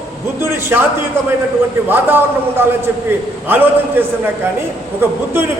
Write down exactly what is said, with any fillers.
బుద్ధుడి శాంతియుతమైనటువంటి వాతావరణం ఉండాలని చెప్పి ఆలోచన చేస్తున్నా కానీ ఒక బుద్ధుడి